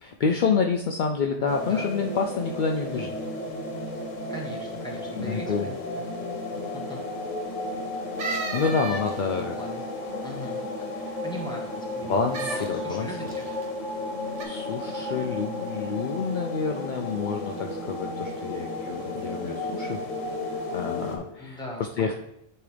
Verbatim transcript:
Перешел на рис, на самом деле, да. Потому что, блин, паста никуда не убежит. Конечно, конечно. Да и рис, блин. Ну да, но надо Угу. Понимаю. балансировать. Суши любите? Суши люблю, наверное, можно так сказать, то, что я, ю- я люблю суши. А, Да. Просто я